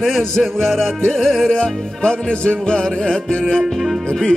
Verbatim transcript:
نزم غارة تيرا باغ نزم غارة تيرا